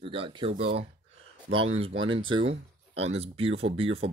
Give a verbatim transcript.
We got Kill Bill Volumes one and two on this beautiful, beautiful